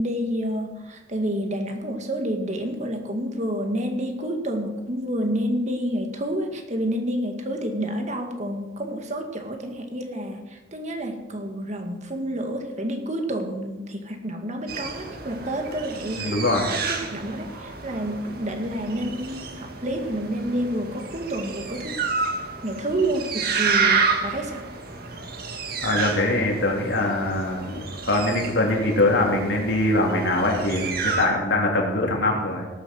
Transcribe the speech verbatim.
đi, ờ, tại vì Đà Nẵng có một số địa điểm, gọi là, cũng vừa nên đi cuối tuần, cũng vừa nên đi ngày thứ á. Tại vì nên đi ngày thứ thì đỡ đông, còn có một số chỗ chẳng hạn như là tôi nhớ là cầu Rồng phun lửa thì phải đi cuối tuần thì hoạt động đó mới có, là Tết với lại Đúng rồi. hoạt động đó là định là nên hợp lý thì mình nên đi vừa có cuối tuần vừa có thứ ngày thứ luôn thì thì bà thấy sao? À, như thế thì tớ nghĩ là ờ, nên đi cuối tuần, nhưng vì tớ là mình nên đi vào ngày nào ấy thì hiện tại đang là tầm giữa tháng năm rồi.